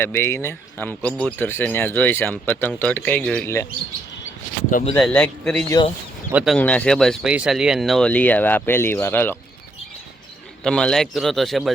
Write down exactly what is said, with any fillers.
બે ને આમ કબૂતર છે ત્યાં જોઈશ આમ પતંગ તો અટકાઈ ગયો એટલે તો બધા લાઈક કરી દો પતંગના શેબાજ પૈસા લઈએ ને નવો લઈ આવે આ પહેલી વાર. હાલો તમે લાઈક કરો તો શેબાજ